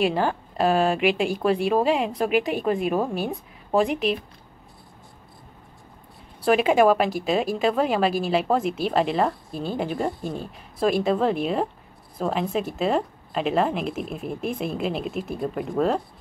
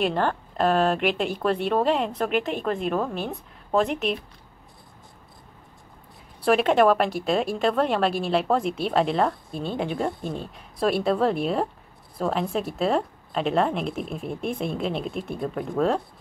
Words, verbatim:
you nak uh, greater equal zero kan. So greater equal zero means positif. So dekat jawapan kita, interval yang bagi nilai positif adalah ini dan juga ini. So interval dia, so answer kita adalah negatif infinity sehingga negatif tiga per dua.